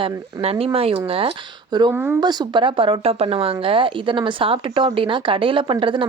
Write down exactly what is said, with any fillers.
நன்னிமா இவங்க ரொம்ப சூப்பராக பரோட்டா பண்ணுவாங்க. இதை நம்ம சாப்பிட்டுட்டோம் அப்படின்னா கடையில் பண்ணுறது நம்ம